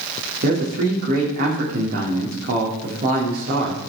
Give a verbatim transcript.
They're the three great African diamonds called the Flying Star.